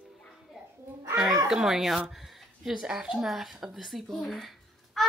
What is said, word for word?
Alright, good morning, y'all. Here's the aftermath of the sleepover.